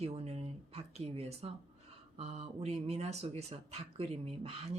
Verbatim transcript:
기운을 받기 위해서 어, 우리 미나 속에서 닭그림이 많이